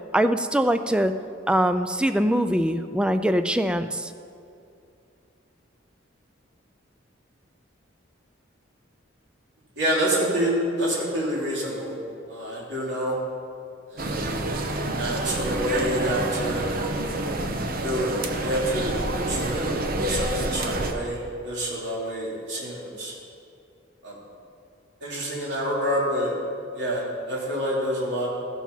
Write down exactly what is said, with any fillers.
I would still like to um, see the movie when I get a chance. Yeah, that's completely, that's completely reasonable. Uh, I do know that's the way you have to do it. You have to do something a certain way. This so that way it seems um, interesting in that regard, but yeah, I feel like there's a lot